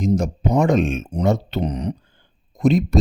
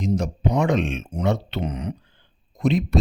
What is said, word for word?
இந்த பாடல் உணர்த்தும் குறிப்பு